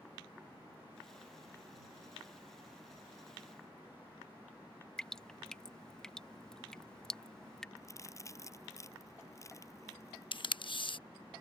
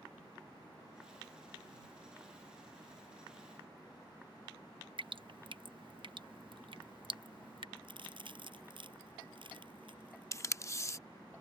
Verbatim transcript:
(no speech)